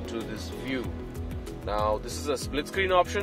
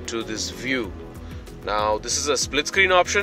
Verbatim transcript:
to this view. Now this is a split screen option.